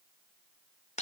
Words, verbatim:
(no speech)